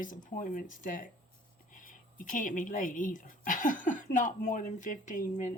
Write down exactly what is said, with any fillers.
appointments that you can't be late either. Not more than fifteen minutes.